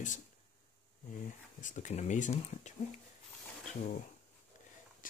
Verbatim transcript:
It's, uh, it's looking amazing actually. So